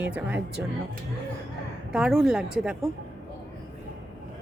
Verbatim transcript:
জামাইয়ের জন্য দারুণ লাগছে দেখো।